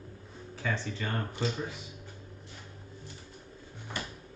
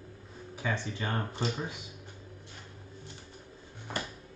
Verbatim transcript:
Cassie John of Clippers.